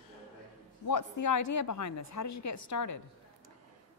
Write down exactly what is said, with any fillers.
What's the idea behind this? How did you get started?